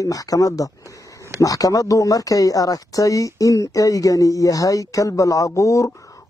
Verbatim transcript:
maxkamadda maxkamaddu markay aragtay in eygani yahay kalbal caquur